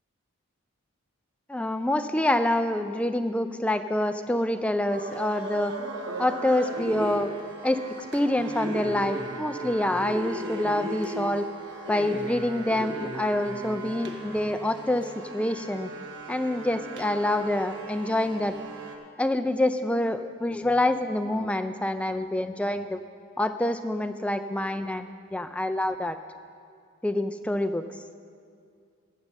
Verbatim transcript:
Uh, mostly, I love reading books like uh, storytellers or the authors' be, uh, ex- experience on their life. Mostly, yeah, I used to love these all. By reading them, I also be in the author's situation, and just I love the enjoying that. I will be just vi- visualizing the moments, and I will be enjoying the author's moments like mine. And yeah, I love that reading storybooks.